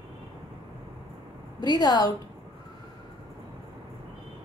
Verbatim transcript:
Breathe out.